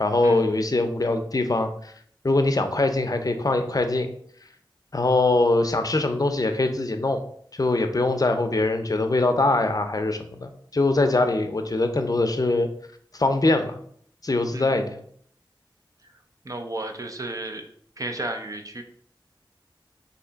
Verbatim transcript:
然后有一些无聊的地方，如果你想快进还可以快快进，然后想吃什么东西也可以自己弄，就也不用在乎别人觉得味道大呀还是什么的，就在家里我觉得更多的是方便吧，自由自在一点。那我就是偏向于去